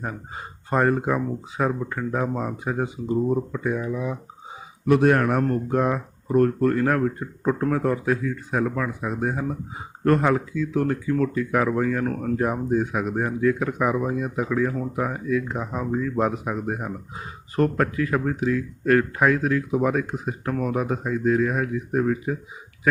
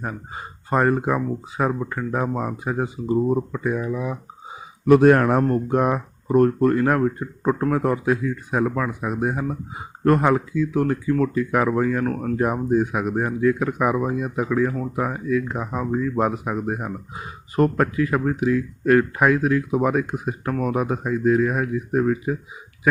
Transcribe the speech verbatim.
ਹਨ। ਫਾਜ਼ਿਲਕਾ, ਮੁਕਤਸਰ, ਬਠਿੰਡਾ, ਮਾਨਸਾ ਜਾਂ ਸੰਗਰੂਰ, ਪਟਿਆਲਾ, ਲੁਧਿਆਣਾ, ਮੋਗਾ, ਫਿਰੋਜ਼ਪੁਰ ਇਹਨਾਂ ਵਿੱਚ ਟੁੱਟਵੇਂ ਤੌਰ 'ਤੇ ਹੀਟ ਸੈੱਲ ਬਣ ਸਕਦੇ ਹਨ ਜੋ ਹਲਕੀ ਤੋਂ ਨਿੱਕੀ ਮੋਟੀ ਕਾਰਵਾਈਆਂ ਨੂੰ ਅੰਜਾਮ ਦੇ ਸਕਦੇ ਹਨ। ਜੇਕਰ ਕਾਰਵਾਈਆਂ ਤਕੜੀਆਂ ਹੋਣ ਤਾਂ ਇਹ ਗਾਹਾਂ ਵੀ ਵੱਧ ਸਕਦੇ ਹਨ। ਸੋ ਪੱਚੀ ਛੱਬੀ ਤਰੀਕ ਅਠਾਈ ਤਰੀਕ ਤੋਂ ਬਾਅਦ ਇੱਕ ਸਿਸਟਮ ਆਉਂਦਾ ਦਿਖਾਈ ਦੇ ਰਿਹਾ ਹੈ ਜਿਸ ਦੇ ਵਿੱਚ